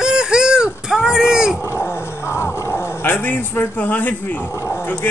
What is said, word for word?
Woohoo! Party! Eileen's right behind me. Go get